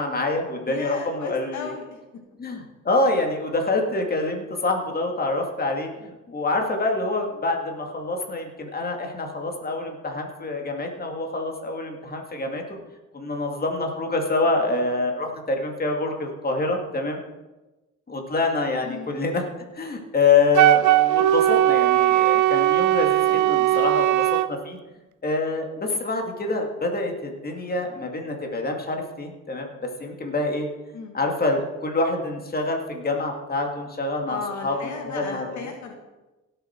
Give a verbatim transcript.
معايا وادّاني ياه! رقمه كويس وقال لي أوي. آه، يعني ودخلت كلمت صاحبه ده واتعرّفت عليه، وعارفة بقى اللي هو بعد ما خلّصنا يمكن أنا إحنا خلّصنا أول امتحان في جامعتنا وهو خلّص أول امتحان في جامعته، كنا نظّمنا خروجة سوا آآ، رُحنا تقريبًا فيها برج القاهرة تمام، وطلعنا يعني إمم. كلنا آآ، واتبسطنا يعني كان يوم لذيذ جدًا بصراحة واتبسطنا فيه، آآ، بس بعد كده بدأت الدنيا ما بيننا تبعد، أنا مش عارف ليه تمام، بس يمكن بقى إيه، إمم. عارفة ال كل واحد انشغل في الجامعة بتاعته، انشغل مع آه، صحابه، الحياة انشغل مع بقى الحياة دنيته.